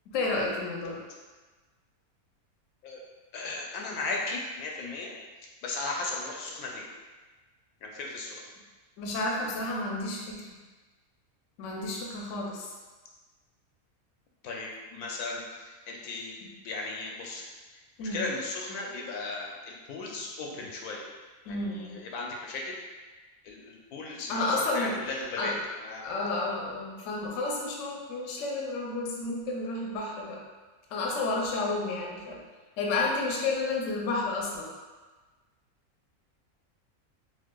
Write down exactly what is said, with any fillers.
أنت إيه رأيك في الموضوع ده؟ انا معاكي مية في المية، بس على حسب نروح السخنه فين، يعني فين في السخنه. مش عارفة بصراحة، ما عنديش فكرة. ما عنديش فكرة خالص. طيب مثلا انت، يعني بص، المشكله ان السخنه بيبقى البولز اوبن شويه، يعني امم هيبقى عندك مشاكل. ال- البولز أنا معظم الحاجات أصلا. كلها أنا دبابات انا. آه آه آه فاهمة خلاص، مش ممكن، مش لازم نروح بولز، ممكن نروح البحر بقى. أنا أصلا معرفش أعوم يعني، ف هيبقى عندي مشكلة إن أنا أنزل البحر أصلا.